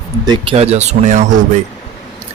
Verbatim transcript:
ਦੇਖਿਆ ਜਾਂ ਸੁਣਿਆ ਹੋਵੇ।